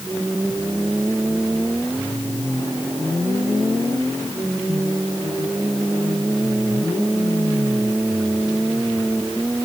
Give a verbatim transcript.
(no speech)